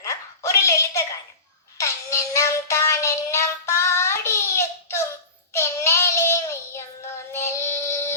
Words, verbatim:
ഒരു ലളിതഗാനം. തന്നെന്നം താനെന്നം പാടിയെത്തും തെന്നലെ നെയ്യുന്നു നെൽ